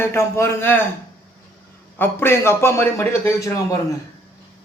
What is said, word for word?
ஆகிட்டான் பாருங்க. அப்படியே எங்கள் அப்பா மாதிரி மடியில் கை வச்சுருக்கான் பாருங்க.